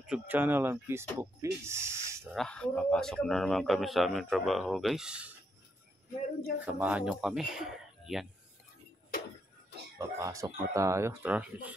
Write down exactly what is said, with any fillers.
YouTube channel and Facebook page. Tara, papasok na naman kami sa aming trabaho, guys. Samahan nyo kami. Yan. Papasok na tayo. Tara.